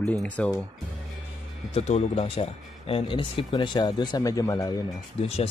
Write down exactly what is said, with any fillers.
So, tutulog lang siya. And in-skip ko na siya dun sa medyo malayo na. Dun siya